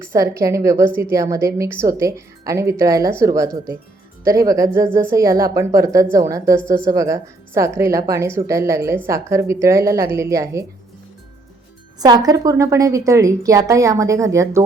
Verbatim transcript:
सारखे आणि व्यवस्थित यामध्ये मिक्स होते आणि वितळायला सुरुवात होते. तर हे बघा, जसजसं याला आपण परतत जाऊ ना तसतसं बघा साखरेला पाणी सुटायला लागलं आहे, साखर वितळायला लागलेली आहे. साखर पूर्णपणे वितळली की आता यामध्ये घालूयात दोन